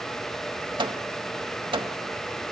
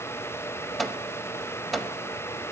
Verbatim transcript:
(no speech)